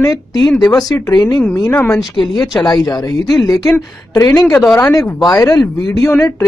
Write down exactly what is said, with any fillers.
तीन दिवसीय ट्रेनिंग मीना मंच के लिए चलाई जा रही थी, लेकिन ट्रेनिंग के दौरान एक वायरल वीडियो ने